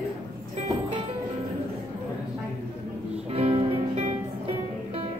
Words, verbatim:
(no speech)